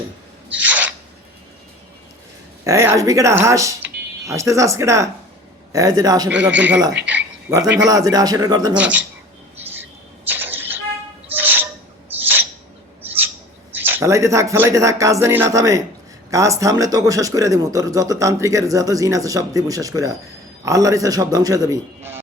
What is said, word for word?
এই আসবি কেডা হাস হাসতে যাস কেডা এই যেটা আসে গর্দন ফেলা গর্দন ফেলা যেটা আসে গর্দন ফেলা ফেলাইতে থাক ফেলাইতে থাক কাজ জানি না থামে কাজ থামলে তোকে শেষ করে দিব তোর যত তান্ত্রিকের যত জিন আছে সব দিব শেষ করে আল্লাহর ইচ্ছা সব ধ্বংস হয়ে যাবি